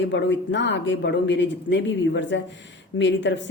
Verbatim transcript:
बढ़ो, इतना आगे बढ़ो। मेरे जितने भी व्यूवर्स हैं, मेरी तरफ से